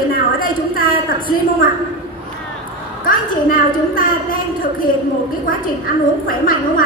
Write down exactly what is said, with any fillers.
nào ở đây chúng ta tập gym không ạ? Có anh chị nào chúng ta đang thực hiện một cái quá trình ăn uống khỏe mạnh không ạ?